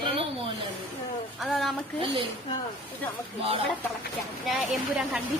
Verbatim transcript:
അതാ നമുക്ക് ഇവിടെ തിളക്കാം. ഞാൻ എമ്പുരാൻ കണ്ടി